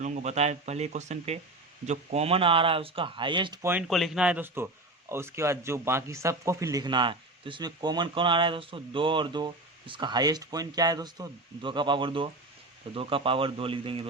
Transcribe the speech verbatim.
लोगों को बताया पहले क्वेश्चन पे जो कॉमन आ रहा है उसका हाईएस्ट पॉइंट को लिखना है दोस्तों, और उसके बाद जो बाकी सबको फिर लिखना है। तो इसमें कॉमन कौन आ रहा है दोस्तों, दो और दो। इसका हाईएस्ट पॉइंट क्या है दोस्तों, दो का पावर दो, तो दो का पावर दो लिख देंगे